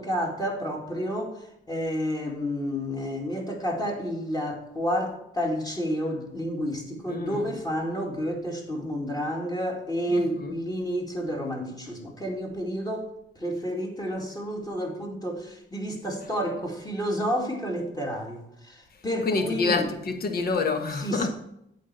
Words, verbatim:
Toccata proprio, ehm, eh, mi è toccata il quarta liceo linguistico Mm. dove fanno Goethe, Sturm und Drang e Mhm. l'inizio del romanticismo, che è il mio periodo preferito in assoluto dal punto di vista storico, filosofico e letterario. Per Quindi ti diverti cui più tu di loro? sì, sì.